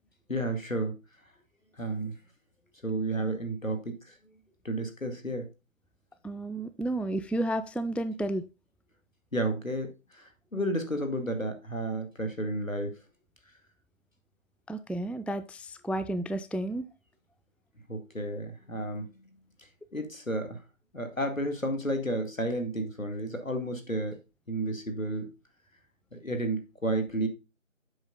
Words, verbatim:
Yeah, sure. Um, so we have in topics to discuss here. Um, no, if you have some, then tell. Yeah, okay. We'll discuss about the da- uh, pressure in life. Okay, that's quite interesting. Okay. Um, it's uh, uh, air pressure sounds like a silent thing only. It's almost uh, invisible, yet in quietly.